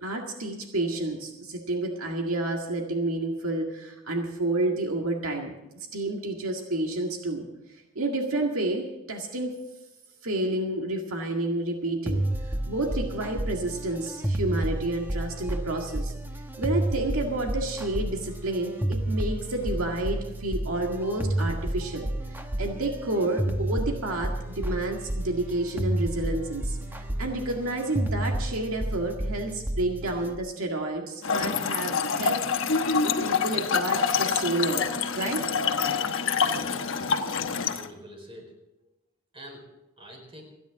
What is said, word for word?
Arts teach patience, sitting with ideas, letting meaningful unfold the over time. STEAM teaches patience too. In a different way, testing, failing, refining, repeating. Both require persistence, humanity, and trust in the process. When I think about the shared discipline, it makes the divide feel almost artificial. At their core, both the path demands dedication and resilience. And recognizing that shared effort helps break down the steroids that have kept people apart for so long, right? Beautifully said. And I think